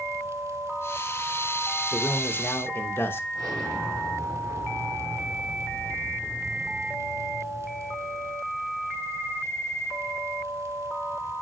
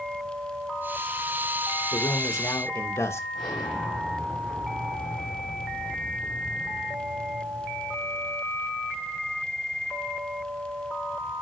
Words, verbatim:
The room was now in dusk.